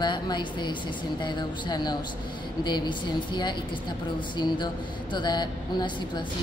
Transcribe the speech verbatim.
Máis de sesenta e dous anos de vixencia e que está producindo toda unha situación